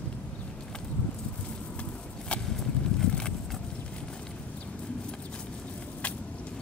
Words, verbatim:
(no speech)